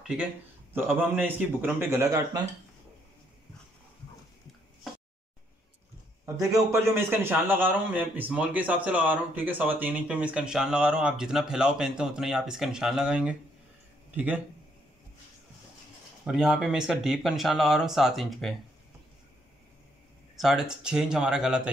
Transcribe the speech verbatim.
ठीक है। तो अब हमने इसकी बुकरम पे गला काटना है। अब देखिए ऊपर जो मैं इसका निशान लगा रहा हूँ, मैं स्मॉल के हिसाब से लगा रहा हूँ, ठीक है। सवा तीन इंच पे मैं इसका निशान लगा रहा हूँ। आप जितना फैलाव पहनते हो उतना ही आप इसका निशान लगाएंगे, ठीक है। और यहाँ पे मैं इसका डीप का निशान लगा रहा हूँ सात इंच पे, साढ़े छः इंच हमारा गला तय